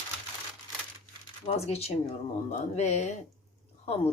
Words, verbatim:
Vazgeçemiyorum ondan ve hamur